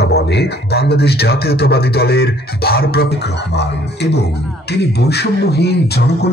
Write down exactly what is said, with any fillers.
বলে বাংলাদেশ জাতীয়তাবাদী দলের ভারপ্রাপ্ত রহমান এবং তিনি বৈষম্যহীন জনকল্যাণ